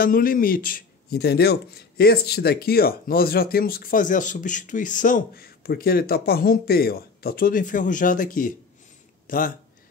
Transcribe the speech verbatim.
no limite, entendeu? Este daqui, ó, nós já temos que fazer a substituição, porque ele tá para romper, ó, tá todo enferrujado aqui, tá?